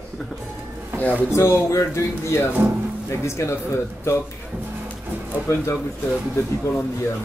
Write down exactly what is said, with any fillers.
Yeah, we do. So we're doing the um, like this kind of uh, talk, open talk with, uh, with the people on the um,